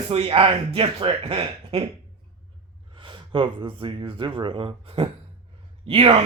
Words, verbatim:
Obviously, I'm different. Obviously, he's different, huh? You don't